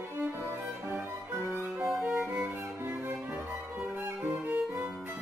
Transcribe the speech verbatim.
(no speech)